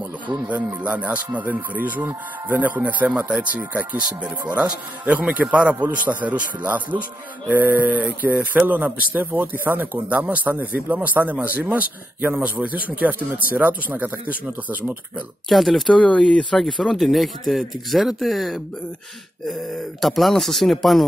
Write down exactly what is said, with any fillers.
ομολογούν, δεν μιλάνε άσχημα, δεν βρίζουν, δεν έχουν θέματα έτσι κακής συμπεριφοράς. Έχουμε και πάρα πολλούς σταθερούς φιλάθλους ε, και θέλω να πιστεύω ότι θα είναι κοντά μας, θα είναι δίπλα μας, θα είναι μαζί μας για να μας βοηθήσουν και αυτοί με τη σειρά τους να κατακτήσουν το θεσμό του κυπέλλου. Και ένα τελευταίο, η Θράκη Φερών την έχετε, την ξέρετε, ε, τα πλάνα σας είναι πάνω